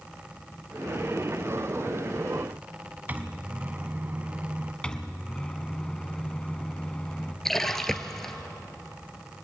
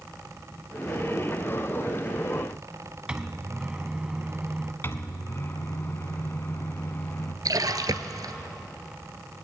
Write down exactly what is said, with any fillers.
(no speech)